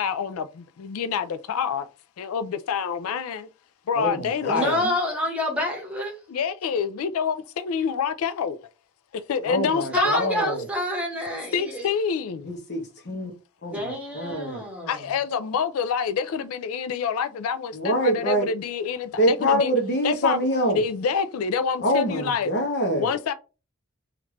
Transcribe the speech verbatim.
on the getting out the car and up to find mine. Broad oh, daylight. No, on your baby. Yes, we know I'm telling you, rock out. and oh don't stop your son. Sixteen. He's sixteen. Oh damn. I, as a mother, like that could have been the end of your life if I wouldn't step right, there. They right. would have did anything. They, they could have did. Did they probably exactly. That's what I'm oh telling you. Like God. once I.